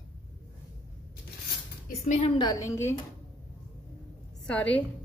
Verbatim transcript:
इसमें हम डालेंगे सारे